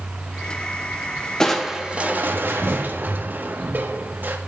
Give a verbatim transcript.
(no speech)